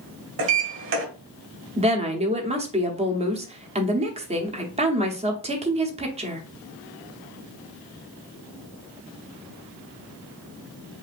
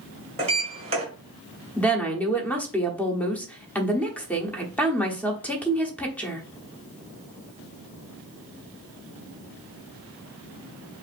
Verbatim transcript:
Then I knew it must be a bull moose, and the next thing I found myself taking his picture.